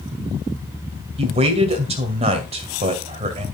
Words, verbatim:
He waited until night, but her